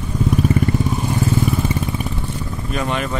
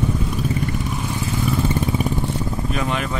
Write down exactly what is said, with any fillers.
ये हमारे भाई